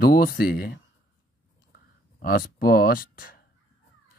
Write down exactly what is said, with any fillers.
दो से स्पष्ट